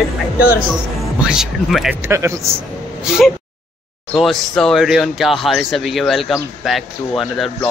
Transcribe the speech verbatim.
Matters budget matters. दोस्तों everyone क्या हाल है सभी के, welcome back to another blog.